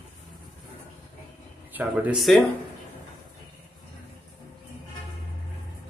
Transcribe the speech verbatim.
Deixa a água descer.